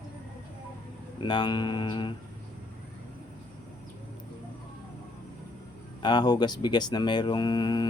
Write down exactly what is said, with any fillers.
ng ah, hugas bigas na mayroong